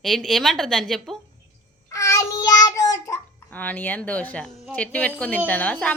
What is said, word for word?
ఏంటి ఏమంటారు దాన్ని చెప్పు? ఆనియన్ దోశ. చట్నీ పెట్టుకొని తింటానా?